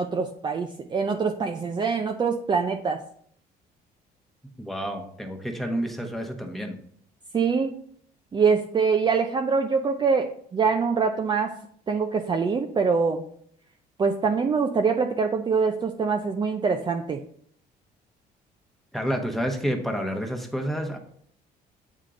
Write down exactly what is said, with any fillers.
otros países, en otros países, ¿eh? En otros planetas. Wow, tengo que echarle un vistazo a eso también. Sí, y este, y Alejandro, yo creo que ya en un rato más tengo que salir, pero pues también me gustaría platicar contigo de estos temas, es muy interesante. Carla, tú sabes que para hablar de esas cosas